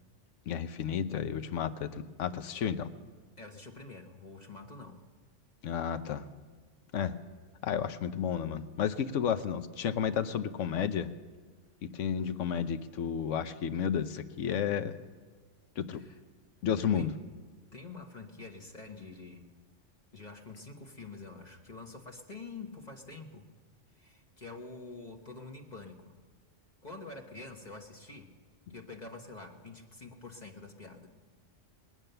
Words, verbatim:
Guerra Infinita e Ultimato. é- Ah, tá, assistiu então? É, eu assisti o primeiro, o Ultimato não. Ah, tá. É. Ah, eu acho muito bom, né, mano? Mas o que que tu gosta, não? Você tinha comentado sobre comédia. E tem de comédia que tu acha que, meu Deus, isso aqui é de outro, de outro mundo. Tem, tem uma franquia de série de, de, de acho que uns cinco filmes, eu acho, que lançou faz tempo, faz tempo, que é o Todo Mundo em Pânico. Quando eu era criança, eu assisti e eu pegava, sei lá, vinte e cinco por cento das piadas.